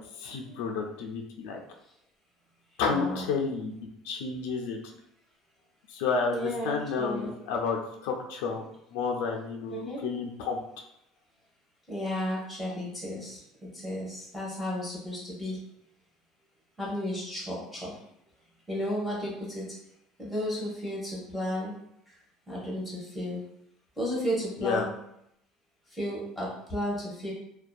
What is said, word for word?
see productivity, like totally it changes it. So I Yeah, understand now it's actually. about structure more than you know Mm-hmm. feeling pumped. Yeah, actually, it is. It is. That's how it's supposed to be. Having a structure. You know, how do you put it? Those who fail to plan are doomed to fail. Those who fail to Yeah, plan, fail, are plan to fail.